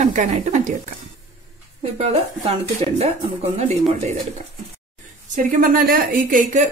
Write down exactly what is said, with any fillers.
തണുക്കാനായിട്ട് മാറ്റി വെക്കാം. ഇപ്പോൾ അത് തണുത്തിട്ടുണ്ട്, നമുക്കൊന്ന് ഡിമോൾഡ് ചെയ്തെടുക്കാം. ശരിക്കും പറഞ്ഞാൽ ഈ കേക്ക്